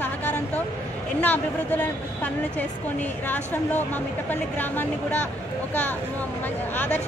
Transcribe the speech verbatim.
సహకారంతో ఎన్నో అభివృద్ధుల పనులు చేసుకొని రాష్ట్రంలో మా మిట్టపల్లి గ్రామాన్ని కూడా ఒక ఆదర్శ